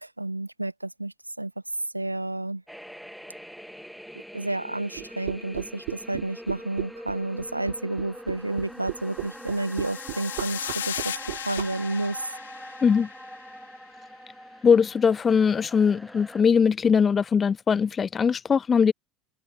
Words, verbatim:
Ähm, ich merke, dass mich das einfach sehr sehr anstrengt und dass ich das halt nicht machen kann. Und das Einzige, wofür ich irgendwie grad so wirklich Energie aufbringen kann, ist, dass ich das bezahlen muss. Mhm. Wurdest du da von schon von Familienmitgliedern oder von deinen Freunden vielleicht angesprochen? Haben die